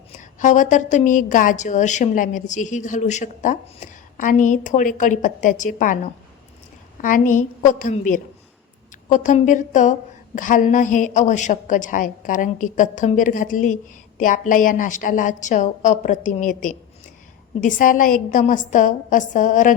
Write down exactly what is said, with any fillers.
हवं तर तुम्ही गाजर, शिमला मिरचीही घालू शकता आणि थोडे कढीपत्त्याचे पानं आणि कोथिंबीर. कोथिंबीर तर घालणं हे आवश्यकच आहे, कारण की कोथिंबीर घातली ते आपल्या या नाश्त्याला चव अप्रतिम येते. दिसायला एकदम मस्त असं रंग